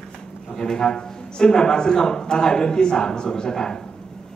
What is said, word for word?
โอเคไหมครับซึ่งแบบนั้นซึ่งท้าทายเรื่องที่สามกระทรวงราชการ